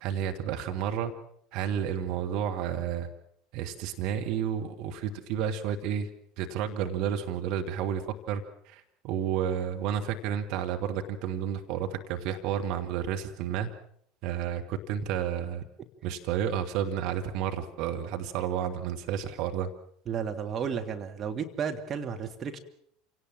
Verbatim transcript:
هل هي تبقى آخر مرة؟ هل الموضوع آه، استثنائي؟ و- وفي في بقى شوية إيه، بتترجى المدرس والمدرس بيحاول يفكر. و... وأنا فاكر أنت على برضك، أنت من ضمن حواراتك كان في حوار مع مدرسة ما، آه كنت أنت مش طايقها بسبب إن قعدتك مرة في الحادث على بعض، ما انساش الحوار ده. لا لا، طب هقول لك، انا لو جيت بقى نتكلم عن ريستريكشن